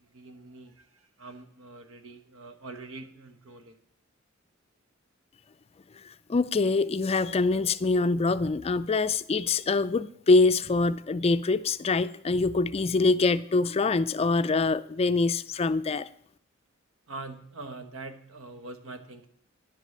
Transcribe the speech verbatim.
Been me. I'm uh, ready, uh, already rolling. Okay, you have convinced me on Blogging. Uh, plus, it's a good base for day trips, right? Uh, you could easily get to Florence or uh, Venice from there. Uh, uh, that uh, was my thing.